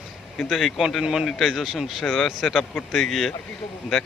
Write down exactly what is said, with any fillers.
কিন্তু এই content monetization set up করতে গিয়ে দেখ